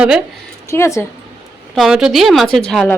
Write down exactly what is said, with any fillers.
হবে, ঠিক আছে। টমেটো দিয়ে মাছের ঝাল হবে।